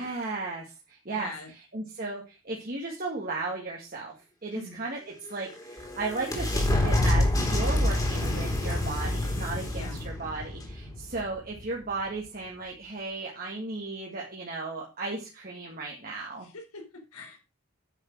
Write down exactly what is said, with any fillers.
Yes. Yes. Yeah. And so if you just allow yourself, it is kind of, it's like, I like to think of it as you're working with your body, not against your body. So if your body's saying like, hey, I need, you know, ice cream right now,